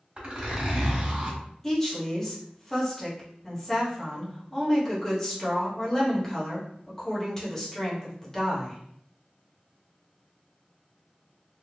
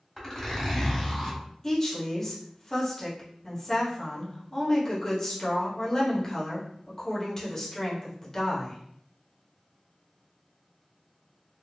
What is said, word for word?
Peach leaves, fustic, and saffron all make a good straw or lemon color according to the strength of the dye.